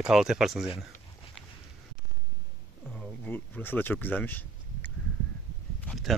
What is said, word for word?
kahvaltı yaparsınız yani. Aa, bu, burası da çok güzelmiş. Bir tane